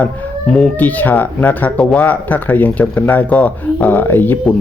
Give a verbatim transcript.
มูกิชะนาคากาวะถ้าใครยังจำกันได้ก็ไอญี่ปุ่น